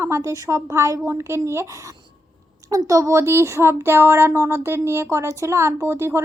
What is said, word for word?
আমাদের সব ভাই বোনকে নিয়ে। তো বৌদি সব দেওয়ারা ননদদের নিয়ে করেছিল, আর বৌদি হলো